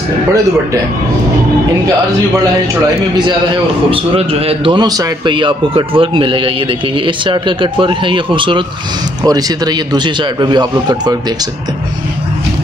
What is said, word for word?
बड़े दुपट्टे हैं, इनका अर्ज भी बड़ा है, चौड़ाई में भी ज़्यादा है और ख़ूबसूरत जो है दोनों साइड पे ये आपको कटवर्क मिलेगा। ये देखिए, ये इस साइड का कटवर्क है ये खूबसूरत, और इसी तरह ये दूसरी साइड पे भी आप लोग कटवर्क देख सकते हैं।